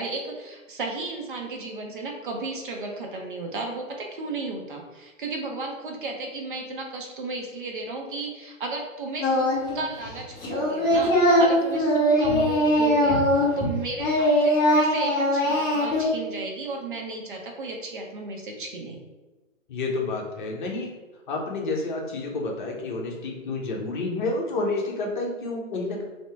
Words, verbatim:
एक सही इंसान के जीवन से ना कभी स्ट्रगल खत्म नहीं होता, और वो पता है क्यों नहीं होता? क्योंकि भगवान खुद कहते हैं कि मैं इतना कष्ट तुम्हें इसलिए दे रहा हूँ कि अगर तुम्हें सुख का लालच भी हो गया ना, अगर तुम्हें सुख का मोह हो गया, तो मेरे हाथ से फिर से एक अच्छी आत्मा छीन जाएगी, और मैं नहीं चाहता कोई अच्छी आत्मा मेरे से छीने। ये तो बात है। नहीं, आपने जैसे आज चीज़ों को बताया कि ऑनेस्टी क्यों ज़रूरी है और जो ऑनेस्टी करता है क्यों कहीं न